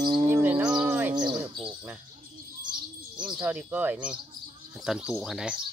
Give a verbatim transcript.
ยิ้มเลยน้อยแต่มือปลูกนะยิ้มเท่าดีก้อยนี่ตอนปลูกหันได้